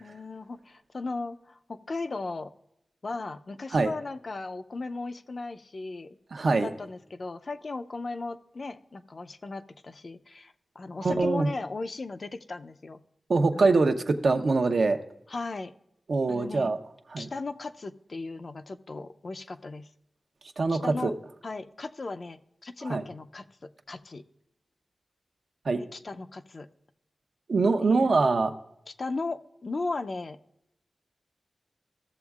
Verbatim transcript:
うーん、ほその、北海道は、昔ははい。なんかお米も美味しくないし、あはい。れだったんですけど、最近お米もね、なんか美味しくなってきたし、あの、おお酒もね、美ー味しいの出てきたんですよ。お、北海道で作ったもので、はい。あおお、じゃのね、あ、はい。北のカツっていうのがちょっと美味しかったです。北のカツ。北の、はい、カツはね、勝ち負けはい。のカツ、勝ち。で、はい。北のカツっの、のていう。は、北の、のはね、